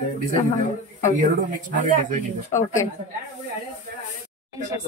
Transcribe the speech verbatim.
Design ಇದೆ, ಎರಡು mix ಮಾಡಿ ಡಿಸೈನ್ ಇದೆ. ಓಕೆ